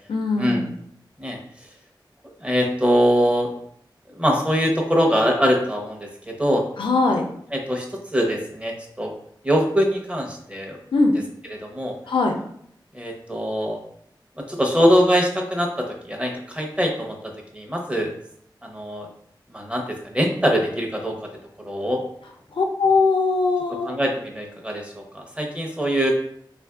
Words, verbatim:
うん。うん。ね。えっと、まあ、そういうところがあるとは思うんですけど、はい。えっと、一つですね、ちょっと洋服に関してうん。ですけれども、はい。えっと、ま、ちょっと衝動買いしたくなった時や何か買いたいと思った時に、まず、あの、ま、なんていうんすか、レンタルできるかどうかってところをほちょっと考ほ。えてみてはいかがでしょうか。最近そういう